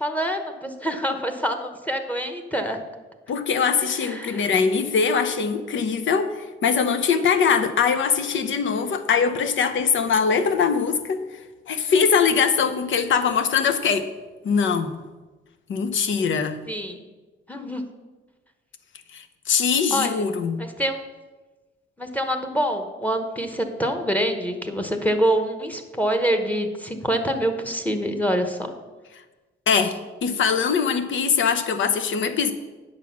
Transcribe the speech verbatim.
falando, o pessoal, o pessoal não se aguenta. Porque eu assisti o primeiro A M V, eu achei incrível, mas eu não tinha pegado. Aí eu assisti de novo, aí eu prestei atenção na letra da música, fiz a ligação com o que ele estava mostrando, eu fiquei, não, mentira. Sim. Te juro. Olha, mas tem, mas tem um lado bom. O One Piece é tão grande que você pegou um spoiler de cinquenta mil possíveis, olha só. É, e falando em One Piece, eu acho que eu vou assistir um episódio.